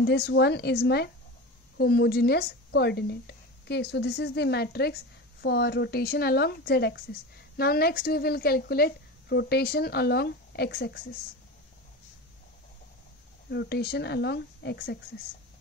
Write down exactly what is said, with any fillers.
this one is my homogeneous coordinate. Okay, so this is the matrix for rotation along z-axis. Now next we will calculate rotation along x-axis. Rotation along x-axis.